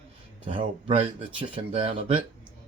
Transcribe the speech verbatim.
to help break the chicken down a bit.